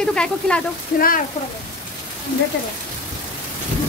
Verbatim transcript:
तो गाय को खिला दो, खिला